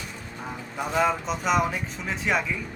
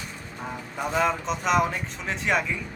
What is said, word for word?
দাদার কথা অনেক শুনেছি আগেই,